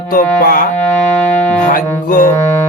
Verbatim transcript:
পা ভাগ্য